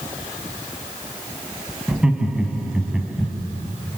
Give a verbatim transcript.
(no speech)